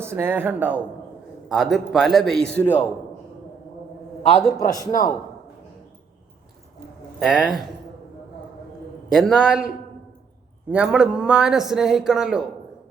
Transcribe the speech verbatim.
സ്നേഹം ഉണ്ടാവും, അത് പല ബേസിലും ആവും, അത് പ്രശ്നമാവും. ഏ എന്നാൽ നമ്മൾ ഉമ്മാനെ സ്നേഹിക്കണമല്ലോ.